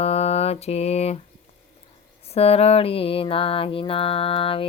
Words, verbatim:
चे सरळी नाही नावे